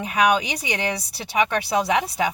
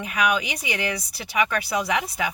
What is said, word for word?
how easy it is to talk ourselves out of stuff.